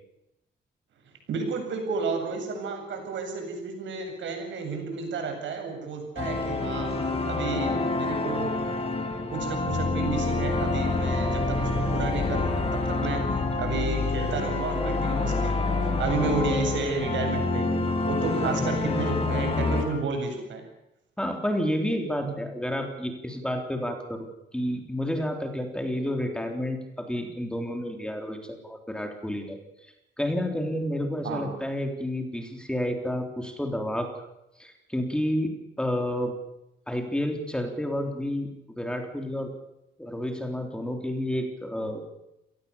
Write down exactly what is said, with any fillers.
बिल्कुल, बिल्कुल और रोहित शर्मा का तो ऐसे बीच-बीच में कहीं न कहीं हिंट मिलता रहता है, वो बोलता है कि हाँ, अभी मेरे को कुछ ना कुछ अभी मिसिंग है, अभी मैं जब तक उसको पूरा नहीं करूँगा, तब तक मैं अभी खेलता रहूँगा और कंटिन्यूअसली अभी मैं ओडीआई से रिटायरमेंट नहीं लूँगा। वो तो खास करके मेरे इंटरव्यूज़ में बोल भी चुका है। हाँ, पर ये भी एक बात है, अगर आप ये इस बात पे बात करो कि मुझे जहाँ तक लगता है ये जो रिटायरमेंट अभी इन दोनों ने लिया, रोहित शर्मा और विराट कोहली ने, कहीं न कहीं मेरे को ऐसा लगता हाँ, है कि बीसीसीआई का कुछ तो दबाव था। क्योंकि अ, आईपीएल चलते वक़्त भी विराट कोहली और रोहित शर्मा दोनों के ही एक अ